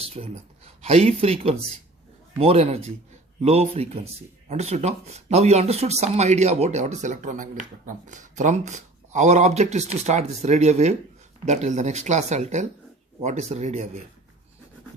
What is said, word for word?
wavelength. High frequency, more energy, low frequency. Understood now? Now you understood some idea about what is electromagnetic spectrum. From our object is to start this radio wave. That in the next class I will tell what is a radio wave.